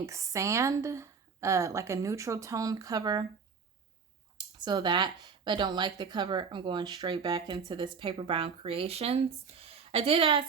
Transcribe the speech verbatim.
sand, uh, like a neutral tone cover. So that if I don't like the cover, I'm going straight back into this Paper Bound Creations. I did add